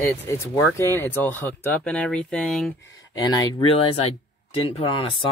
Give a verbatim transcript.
it's, it's working. It's all hooked up and everything. And I realized I didn't put on a song.